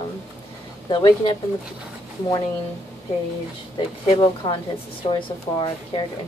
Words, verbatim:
Um, the Waking Up in the Morning page, the table of contents, the story so far, the character